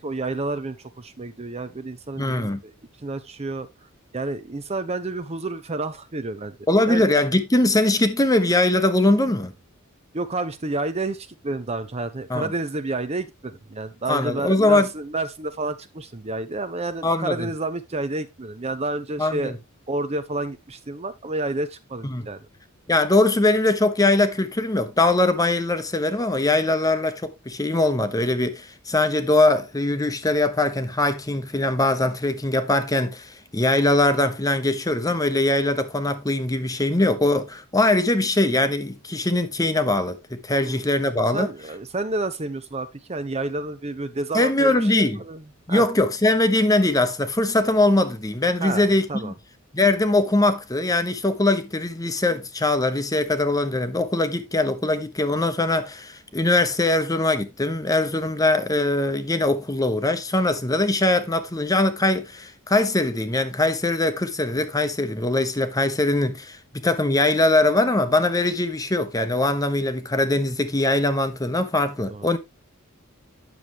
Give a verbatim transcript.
O yaylalar benim çok hoşuma gidiyor. Yani böyle insanın bir Hı. içini açıyor. Yani insana bence bir huzur, bir ferahlık veriyor bence. Olabilir. Yani Yani gittin mi, sen hiç gittin mi, bir yaylada bulundun mu? yok abi, işte yaylaya hiç gitmedim daha önce hayatımda. Ha, Karadeniz'de bir yaylaya gitmedim. Yani daha önce anladım. O Mer- zaman Mersin, Mersin'de falan çıkmıştım bir yaylaya, ama yani anladım. Karadeniz'den hiç yaylaya gitmedim. Yani daha önce şeye, Anladım. Ordu'ya falan gitmişliğim var ama yaylaya Hı. çıkmadım hiç yani. Yani doğrusu benim de çok yayla kültürüm yok. Dağları, bayırları severim ama yaylalarla çok bir şeyim olmadı. Öyle bir, sadece doğa yürüyüşleri yaparken, hiking filan, bazen trekking yaparken yaylalardan filan geçiyoruz ama öyle yaylada konaklayayım gibi bir şeyim de yok. O, o ayrıca bir şey. Yani kişinin şeyine bağlı, tercihlerine bağlı. Sen sen neden sevmiyorsun abi peki? Yani yaylanın bir böyle dezavantajlı bir Sevmiyorum şey değil. var mı? Ha, Yok yok, sevmediğimden değil aslında. Fırsatım olmadı diyeyim. Ben ha, Rize'deyken tamam. derdim okumaktı. Yani işte okula gitti. Lise çağlar, liseye kadar olan dönemde okula git gel, okula git gel. Ondan sonra üniversite Erzurum'a gittim. Erzurum'da e, yine okulla uğraş. Sonrasında da iş hayatına atılınca hani Kay, Kayseri'deyim. Yani Kayseri'de kırk senedir Kayseri'deyim. Dolayısıyla Kayseri'nin bir takım yaylaları var ama bana vereceği bir şey yok. Yani o anlamıyla bir Karadeniz'deki yayla mantığından farklı. O Doğru.